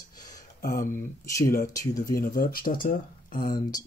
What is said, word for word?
um, Sheila to the Wiener Werkstätte, and